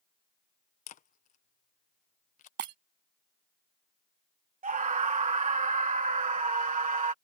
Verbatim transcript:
(no speech)